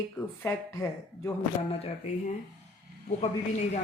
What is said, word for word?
एक फैक्ट है जो हम जानना चाहते हैं, वो कभी भी नहीं जान